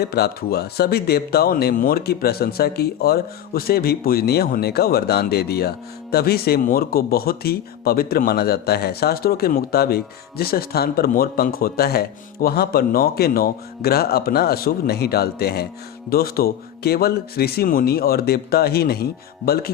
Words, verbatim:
प्राप्त हुआ। सभी देवताओं ने मोर की प्रशंसा की और उसे भी पूजनीय होने का वरदान दे दिया। तभी से मोर को बहुत ही पवित्र माना जाता है। शास्त्रों के मुताबिक जिस स्थान पर मोर पंख होता है वहाँ पर नौ के नौ ग्रह अपना अशुभ नहीं डालते हैं। दोस्तों, केवल ऋषि मुनि और देवता ही नहीं बल्कि